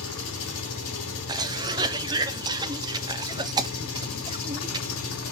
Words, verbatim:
(no speech)